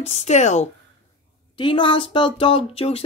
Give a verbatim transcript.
Still. Do you know how to spell dog, Joseph?